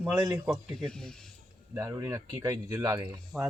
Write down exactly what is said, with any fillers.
મળેલી કોક ટિકિટની દારૂડી નક્કી કરી દીધું લાગે છે.